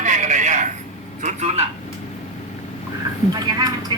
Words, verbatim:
เลขอะไรเนี่ยศูนย์ศูนย์อ่ะมันจะให้มันเป็น